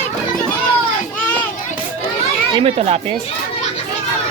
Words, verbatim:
Ay mo ito lapis?